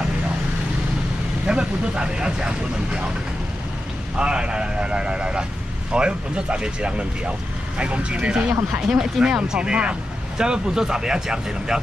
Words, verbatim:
那要分做十个啊，食分两条。啊，来来来来来来来，哦，要分做十个，一人两条，爱讲真的啦。今天要买，因为今天很澎湃。这要分做十个啊，食摕两条。